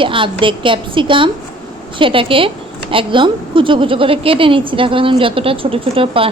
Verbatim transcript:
অর্ধেক ক্যাপসিকাম, সেটাকে একদম কুচো কুচো করে কেটে নিচ্ছি। দেখো একদম যতটা ছোট ছোট